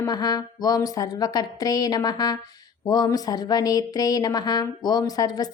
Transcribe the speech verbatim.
నమః. ఓం సర్వకర్త్రే నమః. ఓం సర్వనేత్రే నమః. ఓం సర్వ